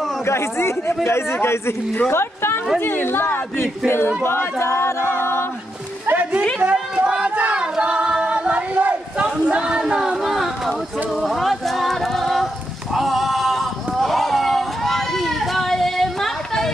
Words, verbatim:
गाइसी गाइसी गाइसी खोटाङ जिल्ला दिक्तेल बजार ए दिक्तेल बजार लैलै सम्झनामा आउँछु हजार